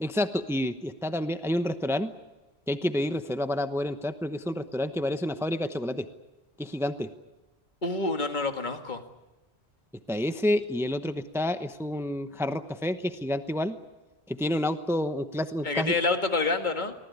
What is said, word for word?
Exacto, y, y está también, hay un restaurante que hay que pedir reserva para poder entrar, pero que es un restaurante que parece una fábrica de chocolate, que es gigante. Uh, no, no lo conozco. Está ese y el otro que está es un Hard Rock Café, que es gigante igual, que tiene un auto, un clásico, un El que tiene clásico, el auto colgando, ¿no?